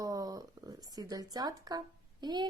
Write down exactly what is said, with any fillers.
сідальцятка і